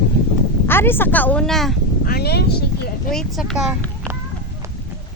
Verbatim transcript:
Ari sa kauna. Ano? Sige. Wait, saka.